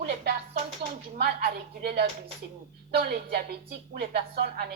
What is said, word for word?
pour les personnes qui ont du mal à réguler leur glycémie, donc les diabétiques ou les personnes en